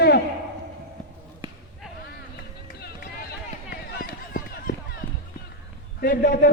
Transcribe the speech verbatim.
एकदा